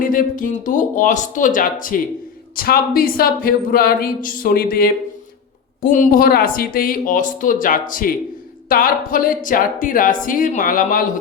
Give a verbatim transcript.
শনিদেব কিন্তু অস্ত যাচ্ছে। ছাব্বিশে ফেব্রুয়ারি শনিদেব কুম্ভ রাশিতেই অস্ত যাচ্ছে। তার ফলে চারটি রাশি মালামাল